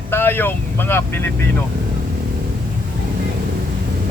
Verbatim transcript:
Tayong mga Pilipino,